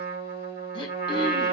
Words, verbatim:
(no speech)